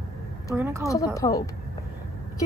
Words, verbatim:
We're gonna call, call the Pope. Pope.